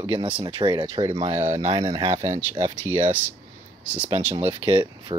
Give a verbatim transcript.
Getting this in a trade. I traded my uh, nine and a half inch F T S suspension lift kit for